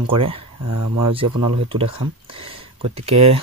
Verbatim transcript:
কৰে মই আজি আপোনালোক হেতু দেখাম গতিকে